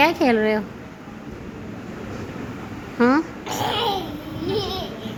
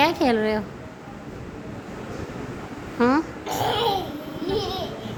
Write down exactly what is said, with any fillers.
क्या खेल रहे हो? हाँ